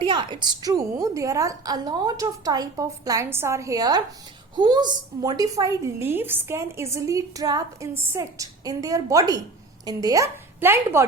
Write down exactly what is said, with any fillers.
yeah, it's true, there are a lot of type of plants are here whose modified leaves can easily trap insect in their body, in their plant body.